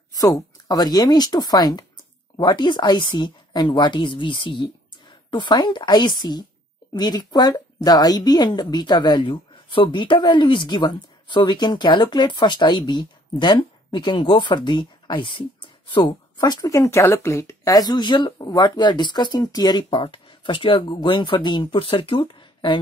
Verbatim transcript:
So our aim is to find what is I C and what is V C E. To find I C, we require the I B and beta value. So beta value is given, so we can calculate first I B, then we can go for the I C. So first we can calculate, as usual, what we are discussed in theory part. First we are going for the input circuit, and